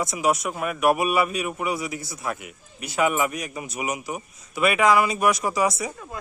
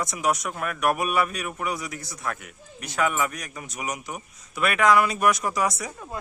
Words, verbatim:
আচ্ছা দর্শক, মানে ডবল লাভির উপরেও যদি কিছু থাকে, বিশাল লাভি একদম ঝুলন্ত। তো ভাই এটা আনুমানিক বয়স কত আছে?